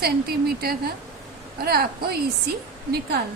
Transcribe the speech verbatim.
centimetre है और आपको ईसी निकालना